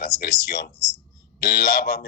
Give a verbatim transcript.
transgresiones. Lávame